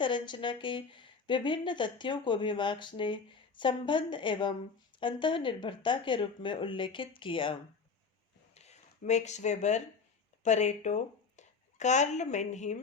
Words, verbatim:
संरचना के विभिन्न तथ्यों को भी मार्क्स ने संबंध एवं अंतःनिर्भरता के रूप में उल्लेखित किया। Max weber, Pareto, Karl मेनहीम,